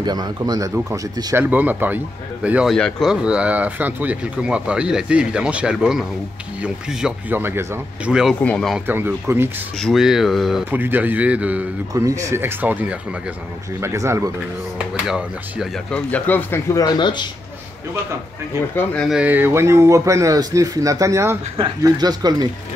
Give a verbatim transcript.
Gamin comme un ado quand j'étais chez Album à Paris. D'ailleurs Yaakov a fait un tour il y a quelques mois à Paris, il a été évidemment chez Album où, qui ont plusieurs plusieurs magasins. Je vous les recommande hein, en termes de comics, jouets, euh, produits dérivés de, de comics, c'est extraordinaire le magasin. Donc j'ai le magasin Album. Euh, on va dire merci à Yaakov. Yaakov, thank you very much. You're welcome. Thank you. You're welcome. And uh, when you open a sniff in Natania, you just call me.